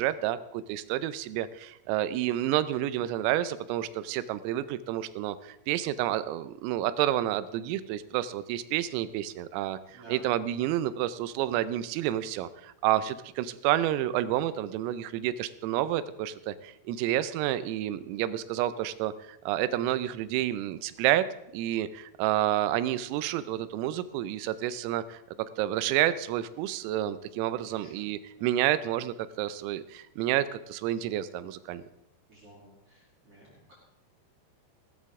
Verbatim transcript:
да, какую-то историю в себе. Э, и многим людям это нравится, потому что все там привыкли к тому, что, ну, песня там, а, ну, оторвана от других, то есть просто вот есть песня и песня, а они Да. там объединены, ну, просто условно одним стилем и все. А все-таки концептуальные аль- альбомы там для многих людей это что-то новое, такое что-то интересное, и я бы сказал то, что а, это многих людей м, цепляет, и а, они слушают вот эту музыку и, соответственно, как-то расширяют свой вкус э, таким образом и меняют, можно как-то свой, меняют как-то свой интерес, да, музыкальный. Безусловно.